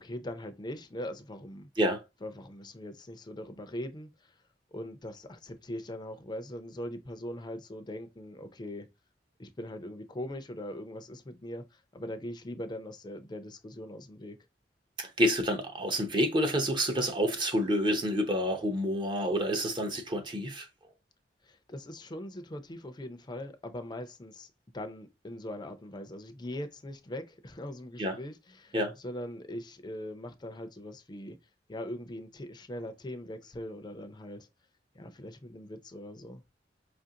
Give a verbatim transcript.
Okay, dann halt nicht, ne? Also, warum Ja. wa warum müssen wir jetzt nicht so darüber reden? Und das akzeptiere ich dann auch, weißt du? Dann soll die Person halt so denken: „Okay, ich bin halt irgendwie komisch oder irgendwas ist mit mir“, aber da gehe ich lieber dann aus der der Diskussion aus'm Weg. Gehst du dann aus'm Weg oder versuchst du das aufzulösen über Humor oder ist es dann situativ? Das ist schon situativ auf jeden Fall, aber meistens dann in so einer Art und Weise. Also, ich gehe jetzt nicht weg aus'm Ja, Gespräch, ja. sondern ich, äh, mache dann halt so was wie, ja, irgendwie 'n The schneller Themenwechsel oder dann halt, ja, vielleicht mit 'nem Witz oder so.